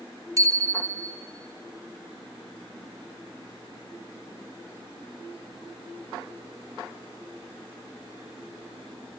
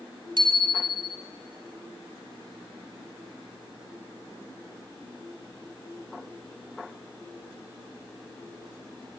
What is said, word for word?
(no speech)